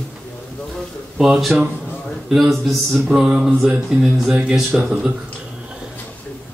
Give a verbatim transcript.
Bu akşam biraz biz sizin programınıza, etkinliğinize geç katıldık.